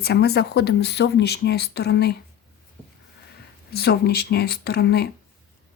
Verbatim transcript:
Ми заходимо з зовнішньої сторони, з зовнішньої сторони